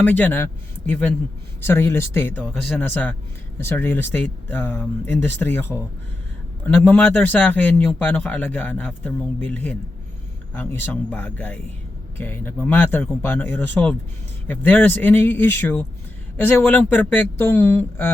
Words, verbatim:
Kami dyan ha, even sa real estate, oh, kasi nasa, nasa real estate um, industry ako, nagmamatter sa akin yung paano kaalagaan after mong bilhin ang isang bagay. Okay, nagmamatter kung paano i-resolve if there is any issue, kasi walang perpektong uh,